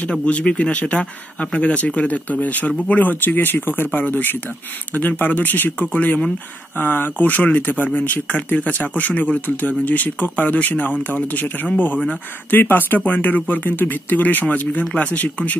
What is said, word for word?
সেটা বুঝবে কিনা সেটা আপনাকে যাচাই করে দেখতে হবে। সর্বোপরি হচ্ছে গিয়ে শিক্ষকের পারদর্শিতা। একজন পারদর্শী শিক্ষক হলে এমন কৌশল নিতে পারবেন, শিক্ষার্থীর কাছে আকর্ষণীয় করে তুলতে পারবেন। যদি শিক্ষক পারদর্শী না হন তাহলে তো সেটা সম্ভব হবে না। তো এই পাঁচটা পয়েন্টের উপর কিন্তু ভিত্তি করে সমাজবিজ্ঞান ক্লাসে শিক্ষণ